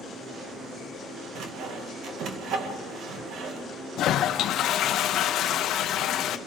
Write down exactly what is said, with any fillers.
(no speech)